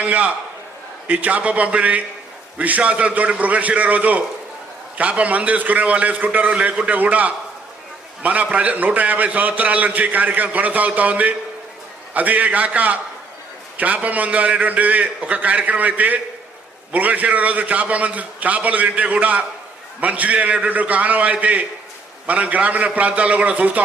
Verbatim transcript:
ఈ చేప పంపిణీ విశ్వాసంతో మృగశిర రోజు చేప మంది వేసుకునే వాళ్ళు వేసుకుంటారు, లేకుంటే కూడా మన ప్రజ నూట యాభై సంవత్సరాల నుంచి కార్యక్రమం కొనసాగుతూ ఉంది. అదే కాక చేప మందు అనేటువంటిది ఒక కార్యక్రమం అయితే మృగశిర రోజు చేప మంది చేపలు తింటే కూడా మంచిది అనేటువంటి ఒక ఆనవాయితీ మనం గ్రామీణ ప్రాంతాల్లో కూడా చూస్తాం.